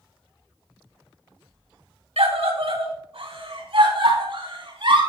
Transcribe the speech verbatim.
(no speech)